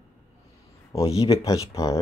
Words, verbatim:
어, 이백팔십팔.